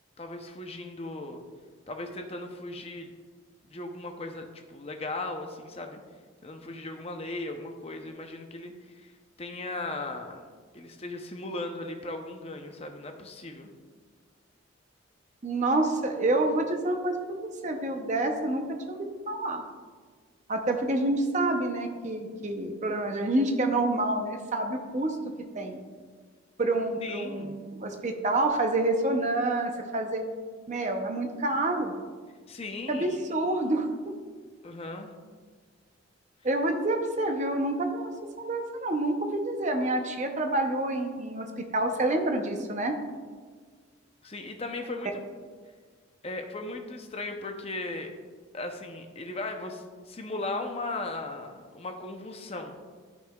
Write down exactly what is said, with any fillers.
talvez fugindo, talvez tentando fugir de alguma coisa, tipo, legal, assim, sabe? Tentando fugir de alguma lei, alguma coisa. Eu imagino que ele tenha, que ele esteja simulando ali para algum ganho, sabe? Não é possível. Nossa, eu vou dizer uma coisa para você, viu? Dessa eu nunca tinha ouvido falar. Até porque a gente sabe, né, que, que a gente que é normal, né, sabe o custo que tem para um, um hospital fazer ressonância, fazer... Meu, é muito caro. Sim. É absurdo. Uhum. Eu vou dizer para você, viu? Eu nunca vi uma situação dessa, não. Nunca ouvi dizer. A minha tia trabalhou em, em hospital, você lembra disso, né? Sim, e também foi muito, é, foi muito estranho porque, assim, ele vai simular uma, uma convulsão.